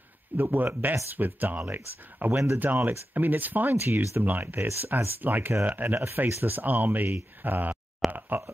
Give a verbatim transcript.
that work best with Daleks are when the Daleks, I mean, it's fine to use them like this as like a, a faceless army uh, uh,